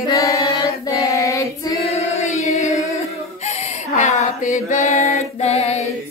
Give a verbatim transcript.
birthday to you. Happy birthday